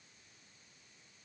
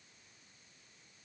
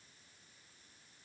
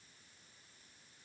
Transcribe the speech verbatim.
(no speech)